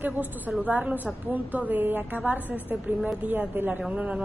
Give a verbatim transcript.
Qué gusto saludarlos a punto de acabarse este primer día de la reunión anual